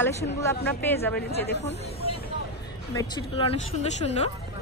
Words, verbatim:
কালেকশনগুলো আপনারা পেয়ে যাবেন। যে দেখুন বেডশিটগুলো অনেক সুন্দর সুন্দর।